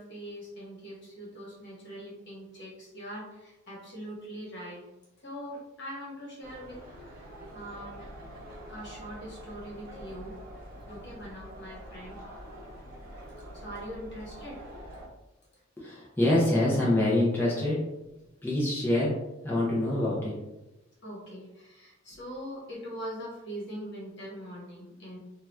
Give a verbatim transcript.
face and gives you those naturally pink checks. You are absolutely right. So I want to share with um, a short story with you. Okay, one of my friend. So are you interested? Yes, yes, I'm very interested. Please share. I want to know about it. Okay. So it was a freezing winter morning in